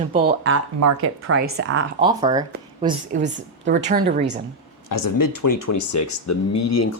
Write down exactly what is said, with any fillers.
simple at market price offer. It was, it was the return to reason. As of mid twenty twenty-six, the median